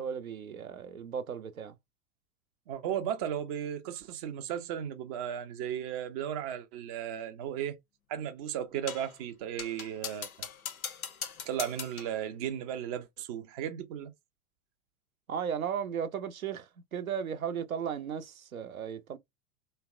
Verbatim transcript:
ولا بي آه، البطل بتاعه؟ هو البطل، هو بقصص المسلسل انه بيبقى يعني زي بيدور على ال- ان هو ايه، حد ملبوس او كده، بيعرف يط- ي- يطلع منه ال- الجن بقى اللي لابسه، الحاجات دي كلها. اه يعني هو بيعتبر شيخ كده، بيحاول يطلع الناس، آه، يطلع